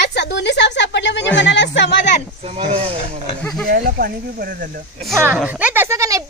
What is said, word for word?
दोन्ही साप सापडले म्हणजे मनाला समाधान समाधान यायला पाणी बी बरं झालं. हा नाही तसं का नाही,